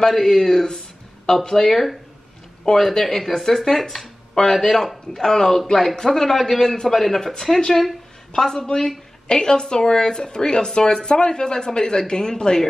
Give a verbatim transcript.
somebody is a player, or that they're inconsistent, or that they don't, I don't know, like something about giving somebody enough attention, possibly. Eight of Swords, Three of Swords. Somebody feels like somebody's a game player.